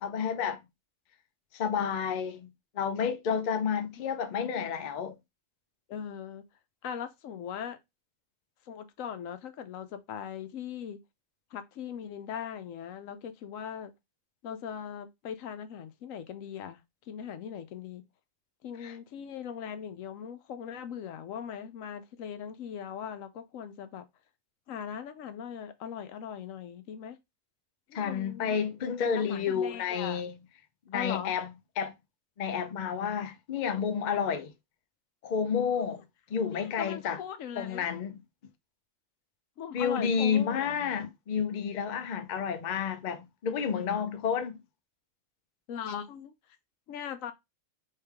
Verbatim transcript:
เอาไปให้แบบสบาย เราไม่ เราจะมาเที่ยวแบบไม่เหนื่อยแล้ว เออ อา แล้วสมมุติว่า สมมุติก่อนเนาะ ถ้าเกิดเราจะไปที่ พักที่ Mirinda อย่างเงี้ย แล้วแกคิดว่า เราจะไปทานอาหารที่ไหนกันดีอะ กินอาหารที่ไหนกันดี? กินที่โรงแรมอย่างเดียวมันคงน่าเบื่อว่าไหม? มาทะเลทั้งทีแล้วอะ เราก็ควรจะแบบหาร้านอาหารร่อย อร่อย ๆ หน่อยดีไหม? อืฉันม ไปเพิ่งเจอรีวอาหารทิะวเลใน อะ อ้ในาวเหรอ? แอป แอป ในแอปมาว่า เนี่ยมุมอร่อย Como อยู่ไเนมี่่ยกไกลำลังจจะากพูดอยู่เลย ตรงนั้น วมุมอิวดร่อย ีComo มาก วิวดีแล้วอาหารอร่อยมาก แบบนึกว่าอยู่เมืองนอกทุกคน เหรอ? เนี่ยตอน